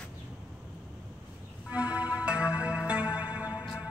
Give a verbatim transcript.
(no speech)